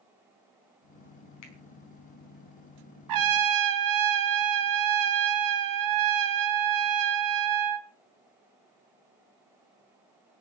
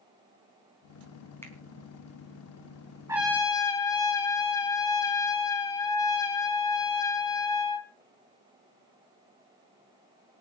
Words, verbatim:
(no speech)